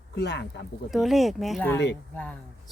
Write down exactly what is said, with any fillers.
คือล่างตามปกติตัวเลขไหมตัวเลขล่าง